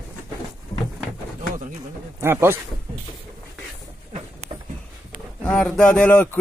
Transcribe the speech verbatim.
Ah, posto. Guardatelo qui.